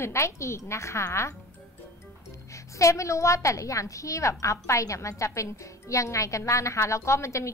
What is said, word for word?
อื่นได้อีกนะคะเซฟไม่รู้ว่าแต่ละอย่างที่แบบอัพไปเนี่ยมันจะเป็นยังไงกันบ้างนะคะแล้วก็มันจะมี